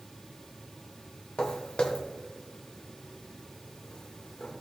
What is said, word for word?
(no speech)